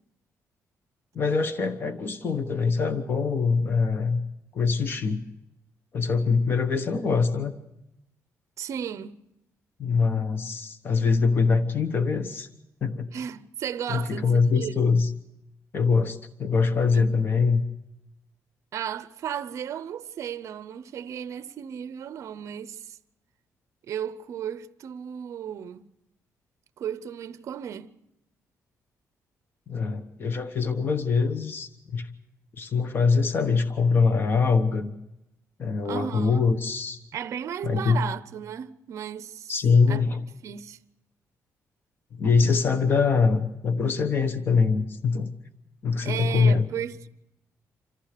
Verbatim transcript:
Mas eu acho que é, é costume também, sabe? Igual é, comer sushi. Quando você vai comer a primeira vez, você não gosta, né? Sim. Mas às vezes depois da quinta vez, Você já gosta fica de mais sushi? gostoso. Eu gosto. Eu gosto de fazer também. Ah, fazer eu não sei, não. Não cheguei nesse nível, não, mas eu curto, curto muito comer. Né? Eu já fiz algumas vezes. A gente costuma fazer, sabe? A gente compra lá a alga, é, o Aham. arroz. É bem mais Aí tem, barato, né? Mas é sim. bem difícil. E aí você sabe da, da procedência também, né? do que você está É, comendo. porque